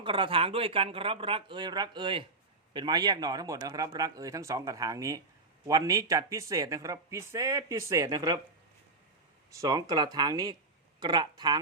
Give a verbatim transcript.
กระถางด้วยกันครับรักเอ่ยรักเอ่ยเป็นไม้แยกหน่อทั้งหมดนะครับรักเอ่ยทั้งสองกระถางนี้วันนี้จัดพิเศษนะครับพิเศษพิเศษนะครับสองกระถางนี้กระถาง